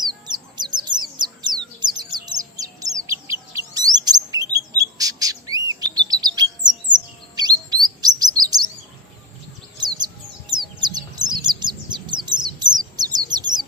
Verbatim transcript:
(no speech)